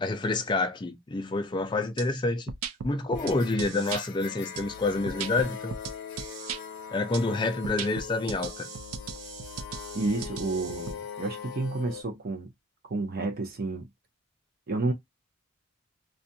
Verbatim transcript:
a refrescar aqui. E foi, foi uma fase interessante. Muito comum, eu diria, da nossa adolescência. Temos quase a mesma idade, então... Era quando o rap brasileiro estava em alta. E isso, o... eu acho que quem começou com, com rap, assim... Eu não...